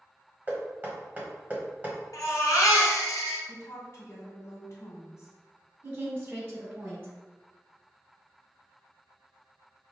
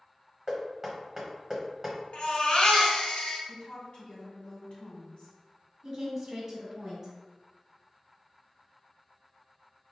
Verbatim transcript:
We talked together in low tones. He came straight to the point.